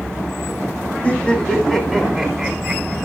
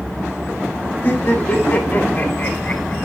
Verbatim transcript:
(no speech)